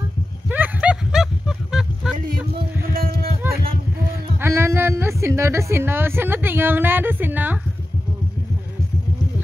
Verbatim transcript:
Ano, ano, ano, sino, sino, sino tingong na, sino?